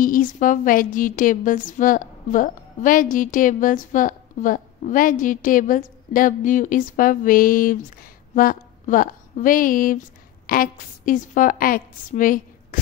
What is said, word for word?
V is for vegetables. V, v, vegetables. V, v, vegetables. W is for waves. V, v, waves. X is for X-ray.